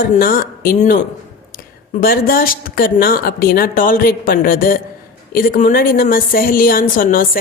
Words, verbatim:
னா இன்னும், பர்தாஷ்த் கர்னா அப்படின்னா டாலரேட் பண்ணுறது. இதுக்கு முன்னாடி நம்ம செஹலியான்னு சொன்னோம்.